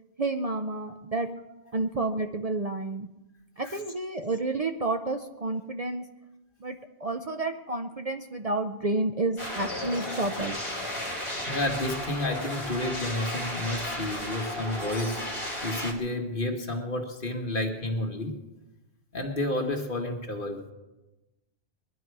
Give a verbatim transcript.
Hey mama, that unforgettable line. I think they really taught us confidence, but also that confidence without brain is actually stubborn. Yeah, this thing I think today's generation must see with some boys. You see, they behave somewhat same like him only, and they always fall in trouble.